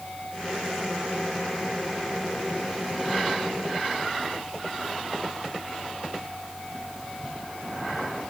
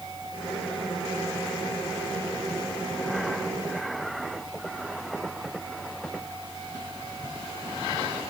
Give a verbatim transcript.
(no speech)